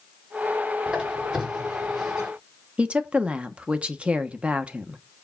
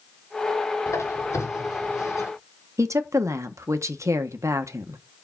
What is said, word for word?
He took the lamp which he carried about him,